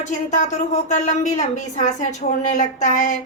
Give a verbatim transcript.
चिंतातुर होकर लंबी लंबी सांसें छोड़ने लगता है।